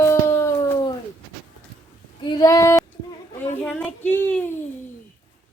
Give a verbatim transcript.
কি রে এইখানে কি